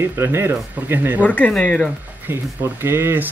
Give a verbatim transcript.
Sí, pero es negro. ¿Por qué es negro? ¿Por qué es negro? ¿Y por qué es